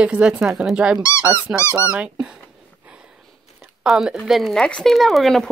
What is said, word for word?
because that's not going to drive us nuts all night. Um, the next thing that we're going to put